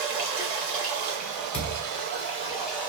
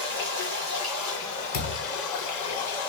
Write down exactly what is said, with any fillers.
(no speech)